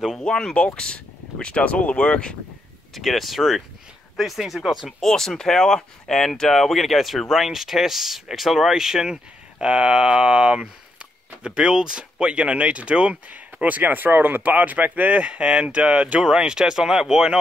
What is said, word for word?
the one box which does all the work to get us through. These things have got some awesome power, and uh, we're going to go through range tests, acceleration, um, the builds, what you're going to need to do them. We're also going to throw it on the barge back there and uh, do a range test on that. Why not?